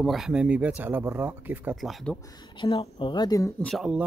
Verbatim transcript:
راه حمامي بات على برا كيف كتلاحظوا. حنا غادي ان شاء الله